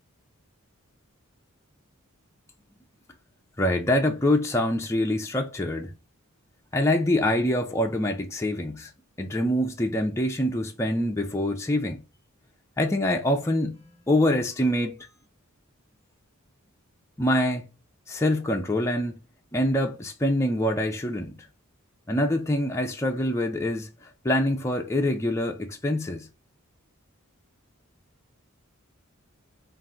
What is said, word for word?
Right, that approach sounds really structured. I like the idea of automatic savings. It removes the temptation to spend before saving. I think I often overestimate my self control and end up spending what I shouldn't. Another thing I struggle with is planning for irregular expenses.